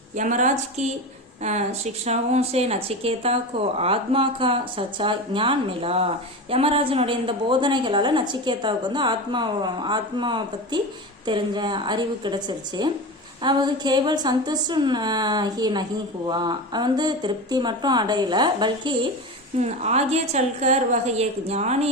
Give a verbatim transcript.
यमराज की शिक्षाओं से नचिकेता को आत्मा का सच्चा ज्ञान मिला. யமராஜனுடைய இந்த போதனைகளால நச்சிகேதாவுக்கு வந்து ஆத்மா ஆத்மா பத்தி தெரிஞ்ச அறிவு கிடைச்சிருச்சு. அவரு கேவல் संतुष्ट ही नहीं हुआ, வந்து திருப்தி மட்டும் அடையல, बल्कि आगे चलकर वह एक ज्ञानी